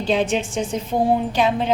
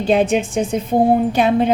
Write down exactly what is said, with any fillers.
gadgets जैसे phone, camera